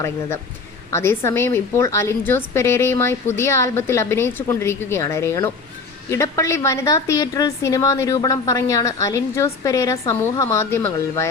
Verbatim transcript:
പറയുന്നത്. അതേസമയം ഇപ്പോൾ അലിൻ ജോസ് പെരേരയുമായി പുതിയ ആൽബത്തിൽ അഭിനയിച്ചു കൊണ്ടിരിക്കുകയാണ് രേണു. ഇടപ്പള്ളി വനിതാ തിയേറ്ററിൽ സിനിമാ നിരൂപണം പറഞ്ഞാണ് അലിൻ ജോസ് പെരേര സമൂഹ മാധ്യമങ്ങളിൽ